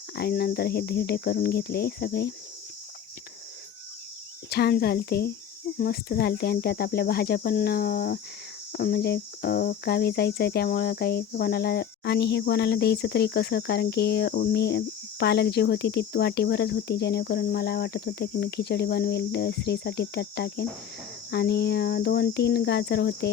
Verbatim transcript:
आणि नंतर हे धिरडे करून घेतले सगळे. छान झालते, मस्त झालते. आणि त्यात आपल्या भाज्या पण म्हणजे गावी जायचं आहे त्यामुळं काही कोणाला, आणि हे कोणाला द्यायचं तरी कसं, कारण की मी पालक जी होती ती वाटीभरच होती, जेणेकरून मला वाटत होतं की मी खिचडी बनवेल श्रीसाठी त्यात टाकेन. आणि दोन तीन गाजर होते,